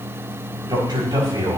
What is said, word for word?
Doctor Duffield.